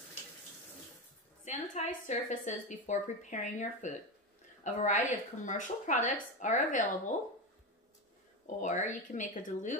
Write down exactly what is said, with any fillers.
Sanitize surfaces before preparing your food. A variety of commercial products are available, or you can make a dilute